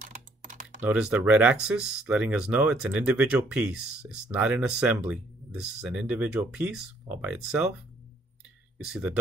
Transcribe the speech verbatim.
Notice the red axis letting us know it's an individual piece. It's not an assembly. This is an individual piece all by itself. You see the